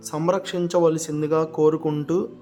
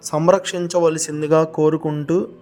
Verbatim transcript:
సంరక్షించవలసిందిగా కోరుకుంటూ